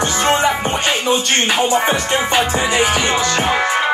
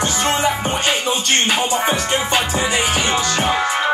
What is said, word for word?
Cause your lap boy ain't no Gene. Hold my first game for ten eighteen.